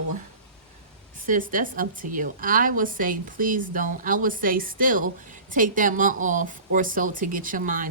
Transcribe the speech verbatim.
sis, that's up to you. I would say please don't. I would say still take that month off or so to get your mind